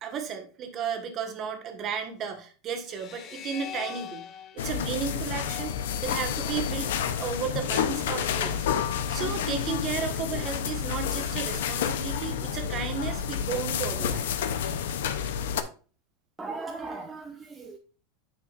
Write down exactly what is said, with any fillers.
ourselves, like uh, because not a grand uh, gesture, but it in a tiny way. It's a meaningful action that have to be built over the months or years. So taking care of our health is not just a responsibility; it's a kindness we owe to our lives.